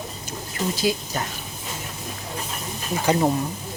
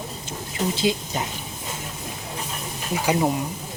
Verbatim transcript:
ชูชิจ้ะมีขนม